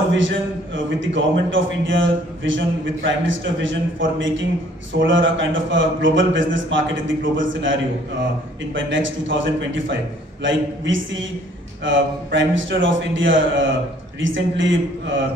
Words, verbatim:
Vision uh, with the government of India vision, with Prime Minister vision for making solar a kind of a global business market in the global scenario uh, in by next two thousand twenty-five. Like we see uh, Prime Minister of India uh, recently uh,